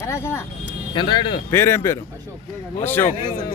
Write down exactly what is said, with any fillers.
పేరు ఏం పేరు? అశోక్.